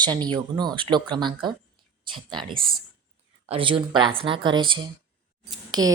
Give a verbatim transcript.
દર્શન યોગનો શ્લોક ક્રમાંક છેતાળીસ. અર્જુન પ્રાર્થના કરે છે કે